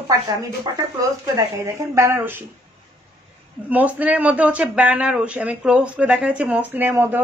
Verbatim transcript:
দুপাট্টা আমি দুপাট্টা ক্লোজ করে দেখাই, দেখেন বেনারসি মসলিনের মধ্যে হচ্ছে বেনারসি, আমি ক্লোজ করে দেখাচ্ছি মসলিনের মধ্যে